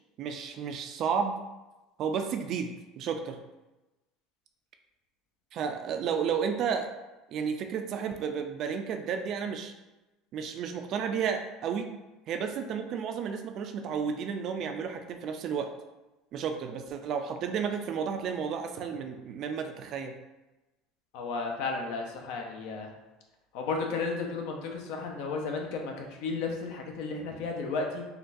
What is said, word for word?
مش مش صعب، هو بس جديد مش اكتر. فلو لو انت يعني فكره صاحب ب- ب- بالين كداب دي انا مش مش مش مقتنع بيها قوي. هي بس انت ممكن معظم الناس ما كانوش متعودين انهم يعملوا حاجتين في نفس الوقت مش اكتر. بس لو حطيت دماغك في الموضوع هتلاقي الموضوع اسهل من مما تتخيل. هو فعلا لا الصراحه يعني آه، هو برضو الكلام اللي انت بتقوله منطقي الصراحه، ان هو زمان كان ما كانش فيه نفس الحاجات اللي احنا فيها دلوقتي.